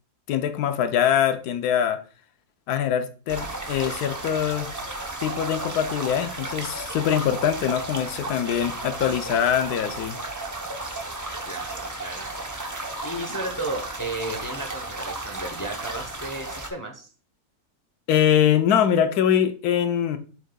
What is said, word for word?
tiende como a fallar, tiende a, a generar ter- eh, ciertos tipos de incompatibilidad. Entonces, súper importante, ¿no? Como irse también actualizando y así. Claro, claro. Y sobre todo, eh, tiene una cosa para responder. ¿Ya acabaste sistemas? Eh, no, mira que voy en.